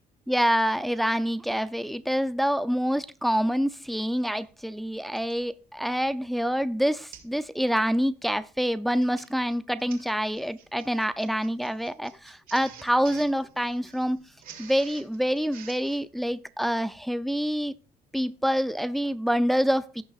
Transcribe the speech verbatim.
Yeah, Irani cafe. It is the most common saying actually. I I had heard this this Irani cafe, bun maska and cutting chai at, at an A- Irani cafe a, a thousand of times from very very very like uh, heavy people, heavy bundles of people